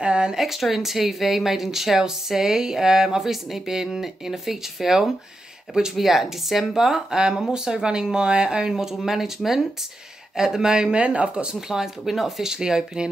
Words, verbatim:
an extra in T V made in Chelsea. Um, I've recently been in a feature film, which will be out in December. Um, I'm also running my own model management at the moment. I've got some clients, but we're not officially opening